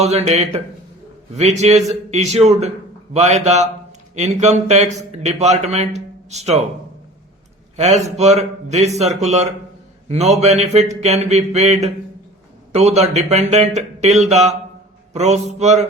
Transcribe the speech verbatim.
thousand eight, which is issued by the Income Tax Department staff. As per this circular, no benefit can be paid to the dependent till the proper